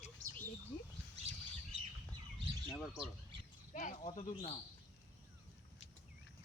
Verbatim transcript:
দেখবি নেবার করো অত দূর না